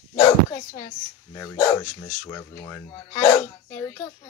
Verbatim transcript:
Merry Christmas. Merry Christmas to everyone. Happy Merry Christmas.